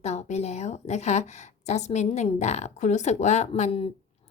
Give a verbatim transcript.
ต่อไปแล้วนะคะ Judgment หนึ่งดาบคุณรู้สึกว่ามัน